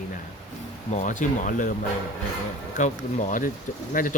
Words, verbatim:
นะหมอชื่อหมอเลิมอะไรแบบนี้ก็หมอน่าจะ